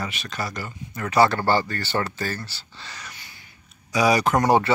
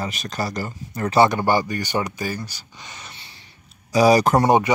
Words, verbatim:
out of Chicago. They were talking about these sort of things. Uh, criminal justice.